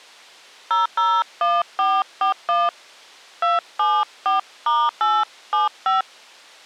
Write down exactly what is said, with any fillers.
(no speech)